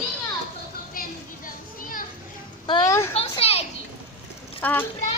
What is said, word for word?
Sim, ó, eu tô vendo o guidão assim, ó. Ah. Ele consegue. Ah.